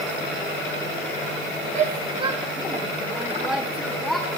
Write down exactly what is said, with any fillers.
(no speech)